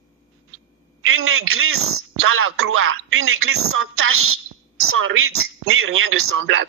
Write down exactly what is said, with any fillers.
Une église dans la gloire, une église sans tache, sans ride, ni rien de semblable.